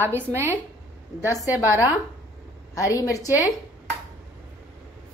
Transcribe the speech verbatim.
अब इसमें दस से बारह हरी मिर्चें,